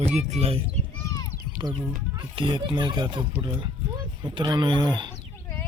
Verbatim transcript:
बघितलाय बघू किती येत नाही का आता पुढं मित्रांनो.